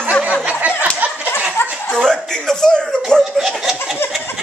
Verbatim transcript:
Directing the fire department.